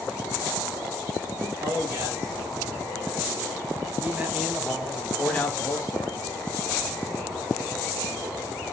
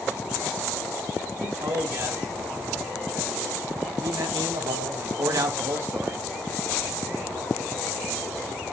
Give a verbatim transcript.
Oh, yeah. You met me in the hall. Poured out the whole story.